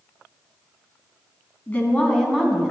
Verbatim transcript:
Then why Amalia?